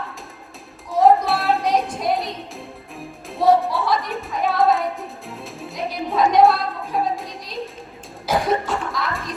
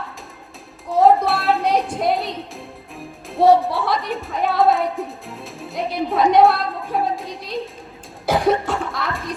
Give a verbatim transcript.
कोटद्वार ने झेली वो बहुत ही भयावह थी, लेकिन धन्यवाद मुख्यमंत्री जी, आपकी